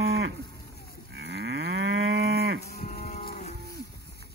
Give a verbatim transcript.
(no speech)